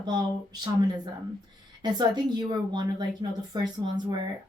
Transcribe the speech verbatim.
about shamanism. And so I think you were one of like, you know, the first ones where